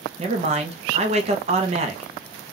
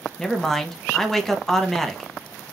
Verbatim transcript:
Never mind, I wake up automatic.